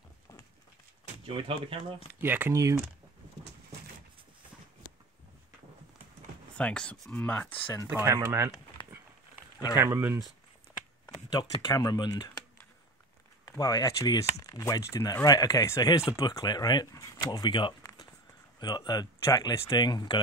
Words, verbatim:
Do you want me to hold the camera? Yeah, can you... Thanks, Matt Senpai. The cameraman. The All cameramans. Right. Doctor Cameramund. Wow, it actually is wedged in there. Right, okay, so here's the booklet, right? What have we got? We got a track listing, got